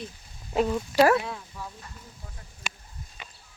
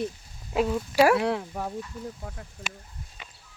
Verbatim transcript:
এই ভুট্টা হ্যাঁ বাবু ছিল কটা ছিল